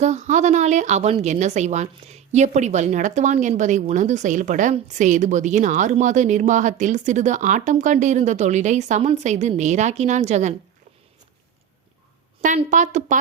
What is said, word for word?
அதனாலே அவன் என்ன செய்வான், எப்படி வழி நடத்துவான் என்பதை உணர்ந்து செயல்பட சேதுபதியின் ஆறு மாத நிர்வாகத்தில் சிறிது ஆட்டம் கண்டு இருந்த தொழிலை சமன் செய்து நேராக்கினான் ஜெகன். தான் பார்த்து